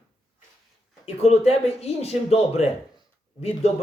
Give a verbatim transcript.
І коло тебе іншим добре від добра.